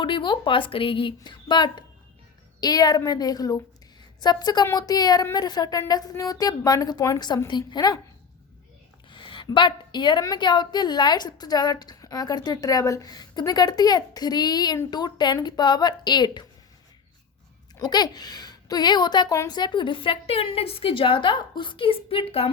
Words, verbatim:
Body वो पास करेगी। But A R में देख लो सबसे कम होती है ए आर में रिफ्रैक्टिव इंडेक्स कितनी होती है वन के पॉइंट समथिंग है ना। बट ए आर में क्या होती है लाइट सबसे ज़्यादा करती है ट्रेवल, कितनी करती है थ्री इंटू टेन की पावर एट। ओके तो ये होता है कॉन्सेप्ट, रिफ्रैक्टिव इंडेक्स जिसकी ज़्यादा उसकी स्पीड कम।